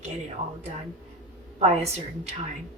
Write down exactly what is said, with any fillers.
get it all done by a certain time.